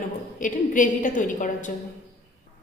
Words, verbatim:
এটা গ্রেভিটা তৈরি করার জন্য।